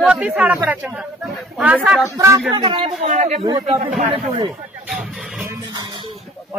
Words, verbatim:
मोदी साढ़ा बड़ा चंगा प्रार्थना कराए भगवान अगे मोदी